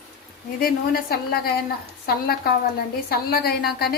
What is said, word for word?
ఇది నూనె చల్లగా చల్లగా కావాలండి. చల్లగా అయినాకనే